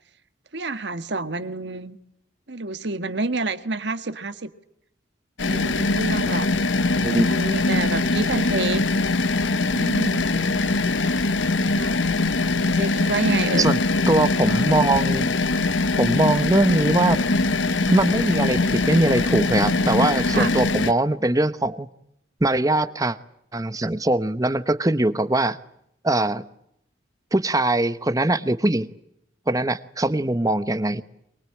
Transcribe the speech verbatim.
ทุกอย่างหารสองมันไม่รู้สิมันไม่มีอะไรที่มันห้าสิบห้าสิบไม่ต้องหรอกมันมีแต่แบบนี้แต่เทคเจ๊คิดว่าไงเอ่ยส่วนตัวผมมองผมมองเรื่องนี้ว่ามันไม่มีอะไรผิดไม่มีอะไรถูกเลยครับแต่ว่าส่วนตัวค่ะผมมองว่ามันเป็นเรื่องของมารยาททางสังคมแล้วมันก็ขึ้นอยู่กับว่าเอ่อผู้ชายคนนั้นอ่ะหรือผู้หญิงคนนั้นอ่ะเขามีมุมมองยังไง